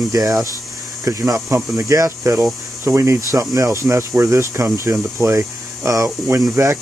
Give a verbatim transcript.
gas because you're not pumping the gas pedal, so we need something else, and that's where this comes into play. Uh, when vacuum